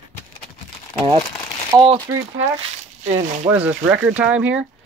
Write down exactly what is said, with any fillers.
And that's all three packs in, what is this, record time here?